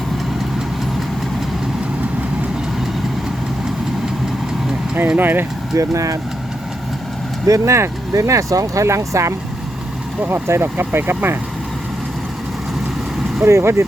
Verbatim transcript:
ให้หน่อยเลยเดือนหน้าเดือนหน้าเดือนหน้าสองถอยหลังสามก็หอดใจดอกกลับไปกลับมาพอดีพอดี